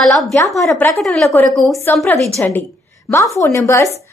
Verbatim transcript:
వ్యాపార ప్రకటనల కొరకు సంప్రదించండి. మా ఫోన్ నంబర్స్